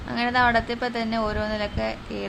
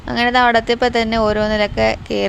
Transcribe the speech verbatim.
അങ്ങനെ അവിടെ എത്തിയപ്പോൾ തന്നെ ഓരോന്നിലൊക്കെ കയറി